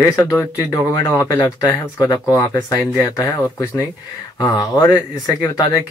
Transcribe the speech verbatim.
ये सब दो चीज डॉक्यूमेंट वहाँ पे लगता है, उसके बाद आपको वहाँ पे साइन दिया जाता है और कुछ नहीं। हाँ, और इससे कि बता दें